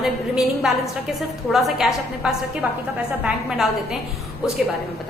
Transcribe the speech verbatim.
Remaining balance रखे, सिर्फ थोड़ा सा कैश अपने पास रखे, बाकी का पैसा बैंक में डाल देते हैं, उसके बारे में बताएं।